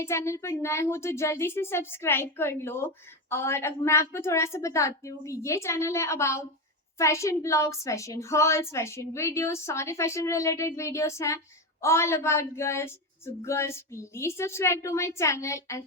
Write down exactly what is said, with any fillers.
Channel पर नए हो तो जल्दी से सब्सक्राइब कर लो। और अब मैं आपको थोड़ा सा बताती हूँ कि ये चैनल है about fashion blogs, fashion halls, fashion videos, सारे फैशन रिलेटेड वीडियोस हैं, all about girls. So girls please subscribe to my channel and